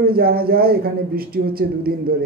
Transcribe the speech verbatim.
জানা যায় এখানে বৃষ্টি হচ্ছে দুদিন ধরে।